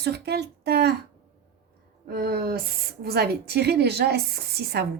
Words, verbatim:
sur quel tas euh, vous avez tiré déjà, si ça vous